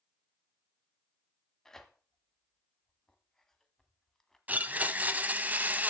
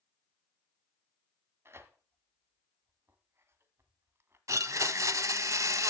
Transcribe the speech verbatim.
(no speech)